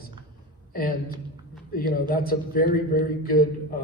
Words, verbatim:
And, you know, that's a very, very good uh,